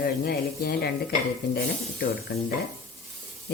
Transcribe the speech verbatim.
കഴിഞ്ഞ് അതിലേക്ക് ഞാൻ രണ്ട് കരിവേപ്പിൻ്റെ ഇല ഇട്ട് കൊടുക്കുന്നുണ്ട്.